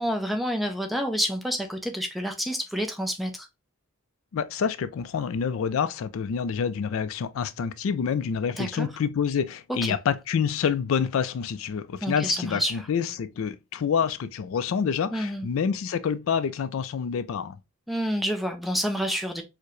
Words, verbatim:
rend vraiment une œuvre d'art ou si on passe à côté de ce que l'artiste voulait transmettre? Bah, sache que comprendre une œuvre d'art, ça peut venir déjà d'une réaction instinctive ou même d'une réflexion D'accord. plus posée. Et il n'y a OK. pas qu'une seule bonne façon, si tu veux. Au final, OK, ce ça qui me va rassure. compter, c'est que toi, ce que tu ressens déjà, Mmh mh. même si ça colle pas avec l'intention de départ, hein. Mmh, je vois. Bon, ça me rassure.